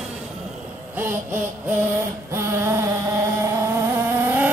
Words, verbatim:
(no speech)